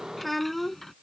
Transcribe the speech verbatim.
Mommy